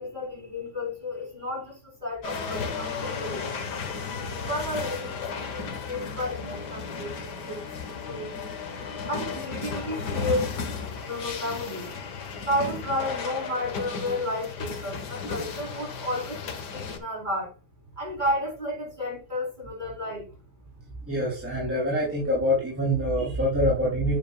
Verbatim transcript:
is that Indian culture is not just a set of customs or traditions, but a rich shaped by emotional relationships, history, and creativity shared from a family. That is why no matter where life takes us, the culture would always stay in our heart and guide us like a gentle, similar light. Yes, and uh, when I think about even uh, further about Indian